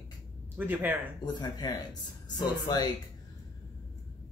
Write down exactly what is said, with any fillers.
With your parents? With my parents. So mm-hmm. it's like,